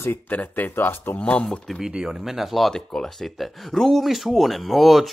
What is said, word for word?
Sitten, ettei taas tuu mammuttivideo, niin mennään laatikolle sitten. Ruumishuone,